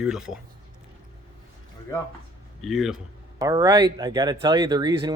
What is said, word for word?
Beautiful. There we go. Beautiful. All right, I got to tell you the reason